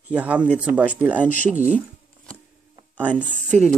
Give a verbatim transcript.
Hier haben wir zum Beispiel ein Shiggy, ein Philly